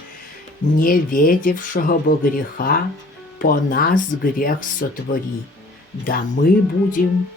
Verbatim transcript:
Не ведевшего бо греха по нас грех сотвори, да мы будем